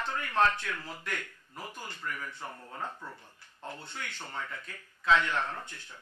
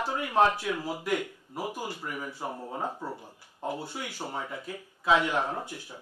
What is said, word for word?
সতেরোই মার্চের মধ্যে নতুন প্রেমের সম্ভাবনা প্রবল। অবশ্যই এই সময়টাকে কাজে লাগানোর চেষ্টা